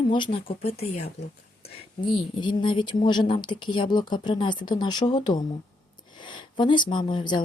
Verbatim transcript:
можна купити яблука. Ні, він навіть може нам такі яблука принести до нашого дому. Вони з мамою взяли